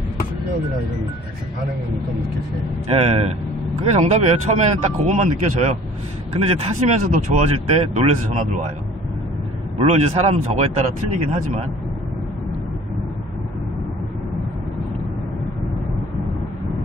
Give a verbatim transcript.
출력이나 이런 액션 반응은 좀 느끼세요? 예, 그게 정답이에요. 처음에는 딱 그것만 느껴져요. 근데 이제 타시면서도 좋아질 때 놀래서 전화들 와요. 물론 이제 사람 저거에 따라 틀리긴 하지만.